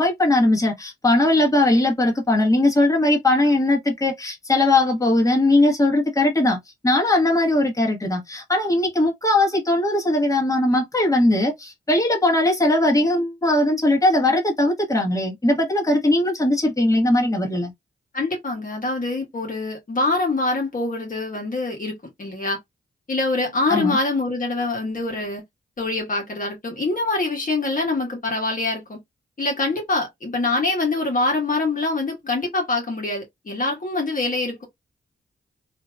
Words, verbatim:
Avoid பண்ண ஆரம்பிச்சேன். பணம் இல்லப்பா, வெளில போறதுக்கு பணம் இல்ல. நீங்க சொல்ற மாரி பணம் என்னத்துக்கு செலவாக போகுதுன்னு நீங்க சொல்றது கரெக்ட் தான். நானும் அந்த மாரி ஒரு கேரக்டர் தான். ஆனா இன்னைக்கு முக்காவாசி தொண்ணூறு சதவீதம் மக்கள் வந்து வெளியில போனாலே செலவு அதிகமாகுதுன்னு சொல்லிட்டு அத வர்றத தவிர்த்துக்கிறாங்களே. இத பத்தின கருத்து நீங்களும் சந்திச்சிருப்பீங்களே இந்த மாரி நபர்கள? கண்டிப்பாங்க. அதாவது இப்போ ஒரு வாரம், வாரம் போகுறது வந்து இருக்கும் இல்லையா? இல்ல ஒரு ஆறு ஆமா. மாதம் ஒரு தடவ வந்து ஒரு தோழிய பார்க்கிறதா இருக்கட்டும். இந்த மாரி விஷயங்கள்ல நமக்கு பரவாயில்லையா இருக்கும். இல்ல கண்டிப்பா இப்ப நானே வந்து ஒரு வாரம், வாரம்லாம் வந்து கண்டிப்பா பார்க்க முடியாது. எல்லாருக்கும் வந்து வேலை இருக்கும்.